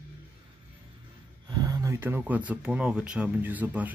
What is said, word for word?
No i ten układ zaponowy trzeba będzie zobaczyć.